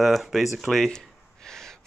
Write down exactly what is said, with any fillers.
Uh, basically